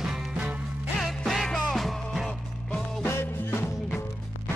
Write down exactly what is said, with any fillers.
(no speech)